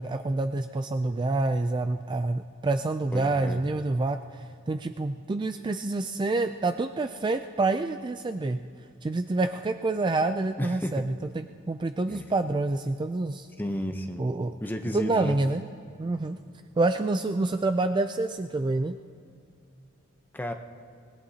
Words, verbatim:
a quantidade da expansão do gás, a, a pressão do gás, o nível do vácuo. Então, tipo, tudo isso precisa ser... Tá tudo perfeito para aí a gente receber. Tipo, se tiver qualquer coisa errada, a gente não recebe. Então tem que cumprir todos os padrões, assim, todos os... Sim, sim. O, o, os requisitos. Tudo na linha, né? Uhum. Eu acho que no seu, no seu trabalho deve ser assim também, né? Cara,